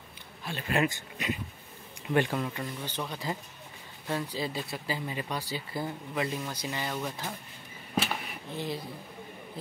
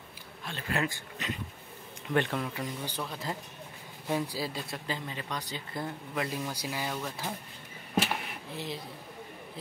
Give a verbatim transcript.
Hello friends, welcome training में स्वागत है। फ्रेंड्स, ये देख सकते हैं मेरे पास एक वेल्डिंग मशीन आया हुआ था। ये